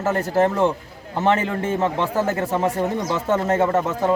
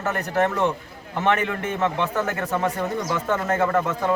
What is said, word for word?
పంటలు వేసే టైంలో అమ్మానీలు ఉండి మాకు బస్తాల దగ్గర సమస్య ఉంది, మేము బస్తాలు ఉన్నాయి కాబట్టి ఆ బస్తాల